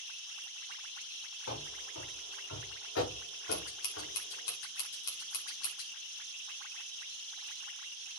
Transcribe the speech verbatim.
(no speech)